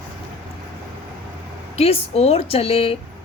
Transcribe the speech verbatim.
किस ओर चले